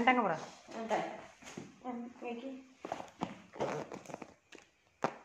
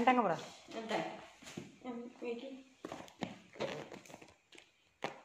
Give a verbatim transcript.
Entang berapa? Entang. Ini.